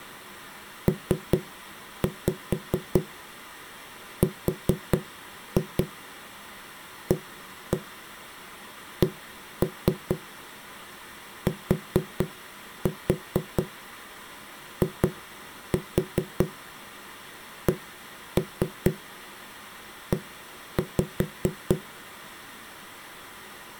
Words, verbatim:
(no speech)